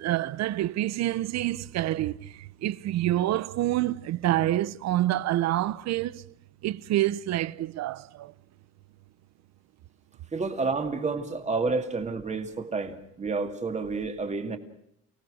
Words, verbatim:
uh, the deficiency is scary. If your phone dies on the alarm fails, it feels like disaster. Because alarm becomes our external brains for time. We outsource away awareness.